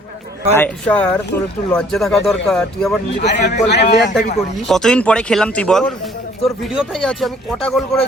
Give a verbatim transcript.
তুষার তোর একটু লজ্জা থাকা দরকার, তুই আবার নিজেকে ফুটবল প্লেয়ার দাবি করিস। কতদিন পরে খেললাম তুই বল? তোর ভিডিওতেই আছে আমি কটা গোল করে